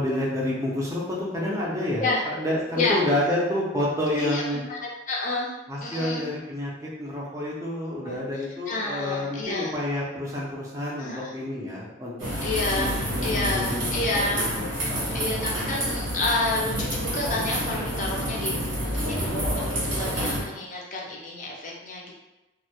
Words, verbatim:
Dilihat dari bungkus rokok tuh kadang ada ya, Iya, ada kan iya. tuh udah ada tuh foto Iya, yang bener, heeh, hasil mhm. dari penyakit ngerokok itu udah ada itu, eee, Nah, mungkin iya. upaya perusahaan-perusahaan untuk Heeh. ini ya, untuk Iya iya iya. Iya, tapi kan, eee, lucu juga kan ya kalau ditaruhnya di tempat yang merokok gitu kan ya, mengingatkan ininya, efeknya gitu.